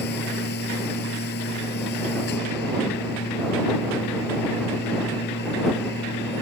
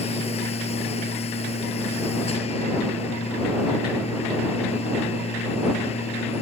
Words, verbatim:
(no speech)